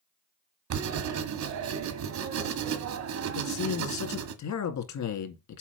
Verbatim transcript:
It seems such a terrible trade.